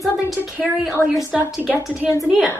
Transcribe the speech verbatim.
something to carry all your stuff to get to Tanzania.